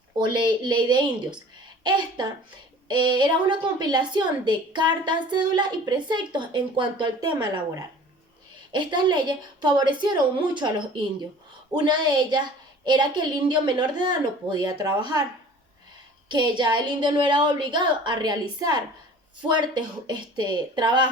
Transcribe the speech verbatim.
o ley, ley de indios. Esta eh, era una compilación de cartas, cédulas y preceptos en cuanto al tema laboral. Estas leyes favorecieron mucho a los indios. Una de ellas era que el indio menor de edad no podía trabajar, que ya el indio no era obligado a realizar fuertes este, trabajos